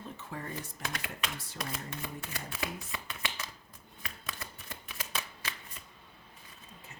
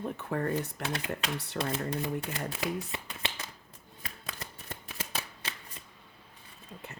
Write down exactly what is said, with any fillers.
Will Aquarius benefit from surrendering in the week ahead, please? Okay.